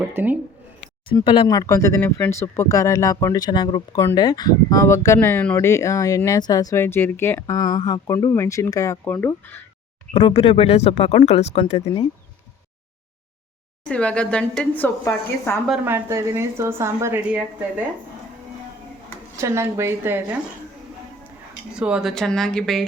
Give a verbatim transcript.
ಕೊಡ್ತೀನಿ. ಸಿಂಪಲಾಗಿ ಮಾಡ್ಕೊತಿದ್ದೀನಿ ಫ್ರೆಂಡ್ಸ್. ಉಪ್ಪು ಖಾರ ಎಲ್ಲ ಹಾಕ್ಕೊಂಡು ಚೆನ್ನಾಗಿ ರುಬ್ಕೊಂಡೆ. ಒಗ್ಗರಣೆ ನೋಡಿ ಎಣ್ಣೆ ಸಾಸಿವೆ ಜೀರಿಗೆ ಹಾಕ್ಕೊಂಡು ಮೆಣಸಿನ್ಕಾಯಿ ಹಾಕ್ಕೊಂಡು ರುಬ್ಬಿರೋ ಬೇಳೆ ಸೊಪ್ಪು ಹಾಕ್ಕೊಂಡು ಕಲಿಸ್ಕೊತಿದ್ದೀನಿ. ಇವಾಗ ದಂಟಿನ ಸೊಪ್ಪು ಹಾಕಿ ಸಾಂಬಾರು ಮಾಡ್ತಾಯಿದ್ದೀನಿ. ಸೊ ಸಾಂಬಾರು ರೆಡಿ ಆಗ್ತಾಯಿದೆ, ಚೆನ್ನಾಗಿ ಬೇಯ್ತಾ ಇದೆ. ಸೊ ಅದು ಚೆನ್ನಾಗಿ ಬೇಯ